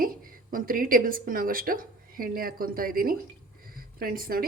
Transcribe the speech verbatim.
ಒಂದು three table spoon ಆಗೋಷ್ಟು ಎಣ್ಣೆ ಹಾಕ್ಕೊತಾ ಇದ್ದೀನಿ ಫ್ರೆಂಡ್ಸ್. ನೋಡಿ